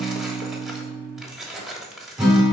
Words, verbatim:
(no speech)